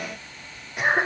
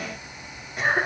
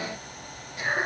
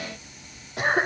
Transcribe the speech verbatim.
(no speech)